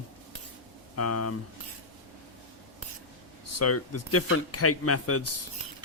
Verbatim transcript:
Um, so there's different cake methods.